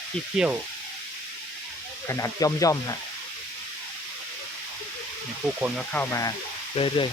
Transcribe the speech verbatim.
ที่เที่ยวขนาดย่อมๆฮะผู้คนก็เข้ามาเรื่อยๆ